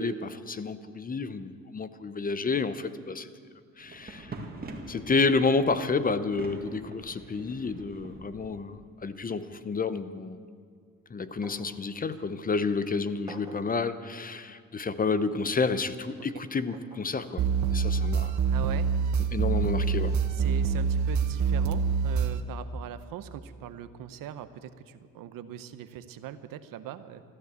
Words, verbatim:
Et pas forcément pour y vivre, au moins pour y voyager. Et en fait, bah, c'était, euh, c'était le moment parfait bah, de, de découvrir ce pays et de vraiment euh, aller plus en profondeur dans, dans la connaissance musicale, quoi. Donc là, j'ai eu l'occasion de jouer pas mal, de faire pas mal de concerts et surtout écouter beaucoup de concerts, quoi. Et ça, ça m'a ah ouais énormément marqué. Ouais. C'est, c'est un petit peu différent euh, par rapport à la France quand tu parles de concert. Peut-être que tu englobes aussi les festivals, peut-être là-bas.